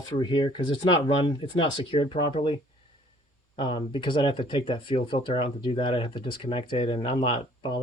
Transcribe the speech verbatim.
through here because it's not run, it's not secured properly. Um, because I'd have to take that fuel filter out to do that. I'd have to disconnect it, and I'm not bothered.